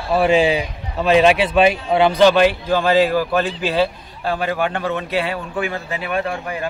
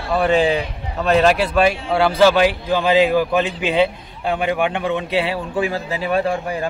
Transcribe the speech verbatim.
और हमारे राकेश भाई और हमजा भाई जो हमारे कॉलेज भी है, हमारे वार्ड नंबर वन के हैं, उनको भी मैं धन्यवाद। और भाई